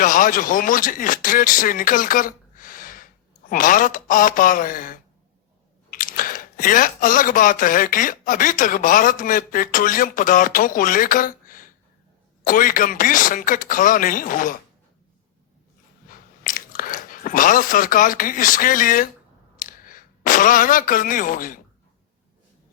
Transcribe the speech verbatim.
जहाज Hormuz strait से निकलकर भारत आ पा रहे हैं। यह अलग बात है कि अभी तक भारत में पेट्रोलियम पदार्थों को लेकर कोई गंभीर संकट खड़ा नहीं हुआ। भारत सरकार की इसके लिए सराहना करनी होगी।